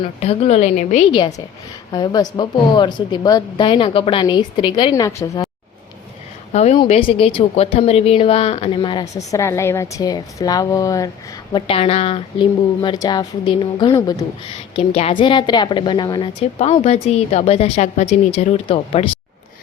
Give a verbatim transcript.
ઢગલો લઈને બેસી ગયા છે. હવે બસ બપોર સુધી બધાયના કપડાની ઇસ્ત્રી કરી નાખશે. હવે હું બેસી ગઈ છું કોથમરી વીણવા, અને મારા સસરા લાવ્યા છે ફ્લાવર, વટાણા, લીંબુ, મરચાં, ફુદીનો, ઘણું બધું, કેમ કે આજે રાત્રે આપણે બનાવવાના છે પાઉંભાજી, તો આ બધા શાકભાજીની જરૂર તો પડશે.